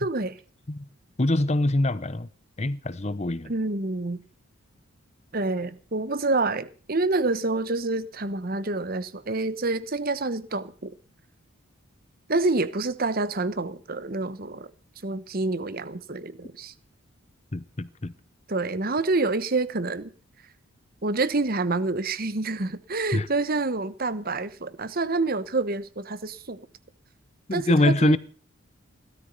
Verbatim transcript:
对，不就是动物性蛋白吗？诶，还是说不一样？嗯，哎，我不知道哎，因为那个时候就是他们好像就有在说，哎，这这应该算是动物，但是也不是大家传统的那种什么猪、鸡、牛、羊之类的东西。嗯嗯嗯对，然后就有一些可能，我觉得听起来还蛮恶心的，嗯，就像那种蛋白粉啊，虽然它没有特别说它是素的，但是各位吃面它就是